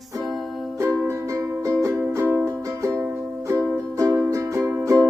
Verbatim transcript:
(no speech)